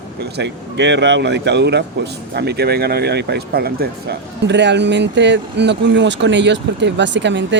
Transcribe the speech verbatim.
yo que sé, guerra, una dictadura, pues a mí que vengan a vivir a mi país para adelante. O sea. Realmente no convivimos con ellos porque básicamente